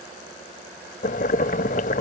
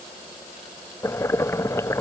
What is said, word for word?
(no speech)